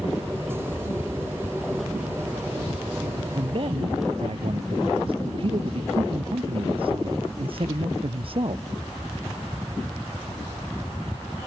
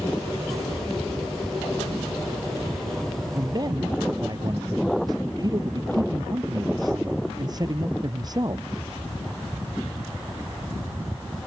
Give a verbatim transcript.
And then Butterfly wanted to know if Peter would be keeping company this summer and setting up for himself.